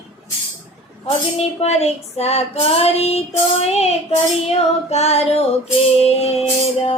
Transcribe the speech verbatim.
અગ્નિ પરીક્ષા કરી તો એ કર્યો કારો કેર.